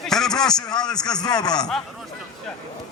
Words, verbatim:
Перепрошую, Галицька здоба.